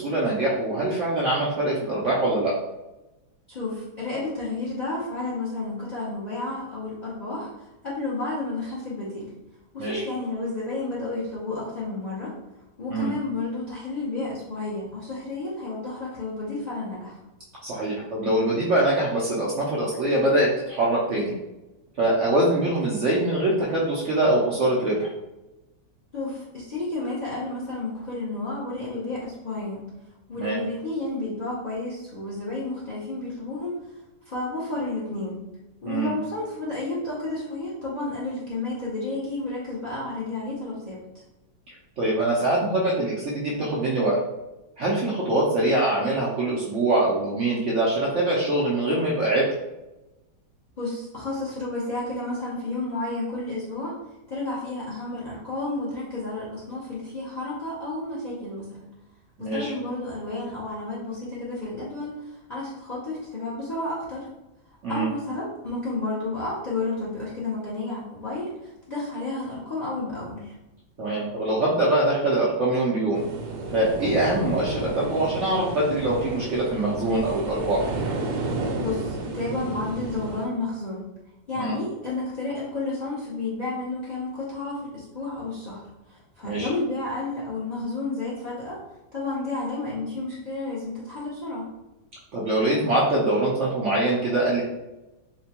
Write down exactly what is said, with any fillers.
بسهولة نجاح وهل فعلًا عمل فرق في الأرباح والّا لأ؟ شوف راقب التغيير ده في عدد مثلا القطع المباعة أو الأرباح قبل وبعد ما دخلت البديل، وشوف ماشي. يعني لو الزباين بدأوا يطلبوه أكتر من مرة. إمم. وكمان برضو تحليل البيع أسبوعيا أو شهريا هيوضحلك لو البديل فعلا نجح. صحيح. طب لو البديل بقى نجح بس الأصناف الأصلية بدأت تتحرك تاني، فأوازن بينهم إزاي من غير تكدُّس كده أو خسارة ربح؟ شوف اشتري كميات أقل مثلا من كل نوع وراقب البيع أسبوعيا، ولو تمام. الاتنين يعني بيتباعوا كويس والزباين مختلفين بيطلبوهم فوفر الاتنين. إمم. ولو صنف بدأ يبطأ كده شوية طبعا قلل الكمية تدريجي وركز بقى على اللي عليه طلب ثابت. طيب أنا ساعات متابعة الExcel دي بتاخد منّي وقت، هل في خطوات سريعة أعملها كل أسبوع أو يومين كده عشان أتابع الشغل من غير ما يبقى عبء؟ بص خصص ربع ساعة كده مثلا في يوم معين كل أسبوع تراجع فيها أهم الأرقام وتركز على الأصناف اللي فيها حركة أو مشاكل مثلا. ماشي. واستخدم برضو ألوان أو علامات بسيطة كده في الجدول علشان خاطر تتابع بسرعة أكتر. أو إمم. مثلا ممكن برضو بقى تجرب تطبيقات كده مجانية على الموبايل تدخل عليها الأرقام أول بأول. تمام. طب لو هابدأ بقى أدخّل الأرقام يوم بيوم، فإيه أهم مؤشر أتابعه عشان أعرف بدري لو في مشكلة في المخزون أو الأرباح؟ بص تابع معدل دوران المخزون، إمم. يعني إنك تراقب كل صنف بيتباع منه كام قطعة في الأسبوع أو الشهر. فلو ماشي. البيع قل أو المخزون زايد فجأة طبعا دي علامة إن في مشكلة لازم تتحل بسرعة. طب لو لقيت معدل دوران صنف معين كده قل